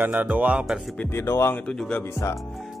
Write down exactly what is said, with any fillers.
Dana doang, versi P T doang itu juga bisa.